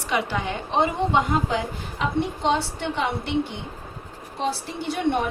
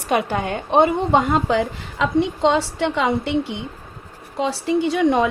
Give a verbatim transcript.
करता है और वो वहाँ पर अपनी कॉस्ट अकाउंटिंग की कॉस्टिंग की जो नॉलेज